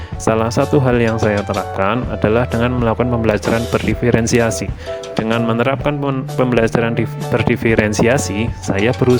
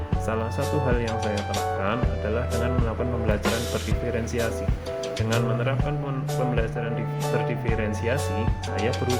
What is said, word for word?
Salah satu hal yang saya terapkan adalah dengan melakukan pembelajaran berdiferensiasi. Dengan menerapkan pembelajaran berdiferensiasi, saya berusaha